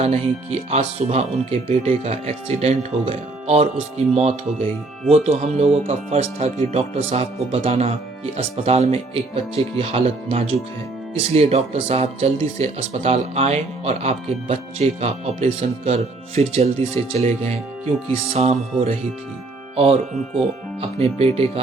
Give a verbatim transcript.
नहीं कि आज सुबह उनके बेटे का एक्सीडेंट हो गया और उसकी मौत हो गई। वो तो हम लोगों का फर्ज था कि डॉक्टर साहब को बताना कि अस्पताल में एक बच्चे की हालत नाजुक है, इसलिए डॉक्टर साहब जल्दी से अस्पताल आए और आपके बच्चे का ऑपरेशन कर फिर जल्दी से चले गए, क्योंकि शाम हो रही थी और उनको अपने बेटे का